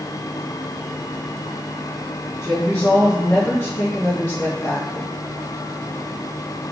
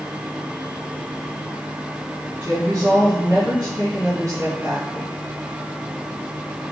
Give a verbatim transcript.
She had resolved never to take another step backward.